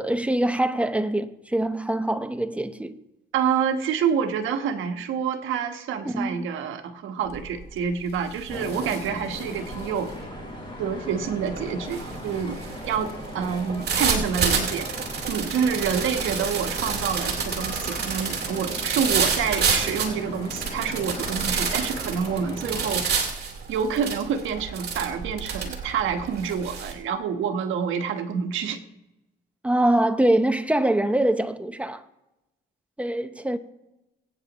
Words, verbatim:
呃，是一个 happy ending，是一个很好的一个结局。呃，其实我觉得很难说它算不算一个嗯。很好的结结局吧，就是我感觉还是一个挺有哲学性的结局。嗯，要嗯，看你怎么理解。嗯，就是人类觉得我创造了一个东西，可能我是我在使用这个东西，它是我的工具，但是可能我们最后有可能会变成反而变成它来控制我们，然后我们沦为它的工具。啊，对，那是站在人类的角度上。对，确